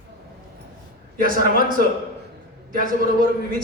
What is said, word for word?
या सर्वांचं त्याचबरोबर विविध